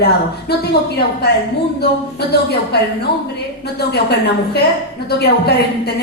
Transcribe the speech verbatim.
No tengo que ir a buscar el mundo, no tengo que ir a buscar un hombre, no tengo que ir a buscar una mujer, no tengo que ir a buscar el tener